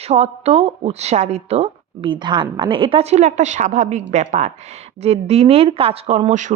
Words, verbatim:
শত উচ্চারিত বিধান। মানে এটা ছিল একটা স্বাভাবিক ব্যাপার যে দিনের কাজকর্ম